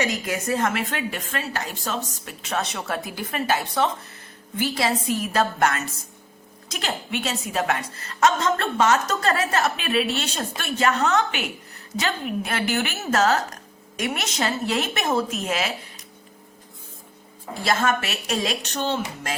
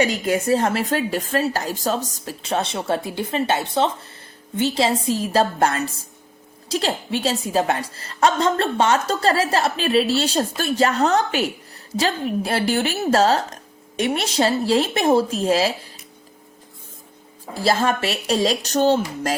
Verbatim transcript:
तरीके से हमें फिर different types of spectra show करती, different types of we can see the bands, ठीक है, we can see the bands. अब हम लोग बात तो कर रहे थे अपने रेडिएशन, तो यहाँ पे जब ड्यूरिंग द इमिशन यहीं पे होती है, यहाँ पे इलेक्ट्रोमैग्नेटिक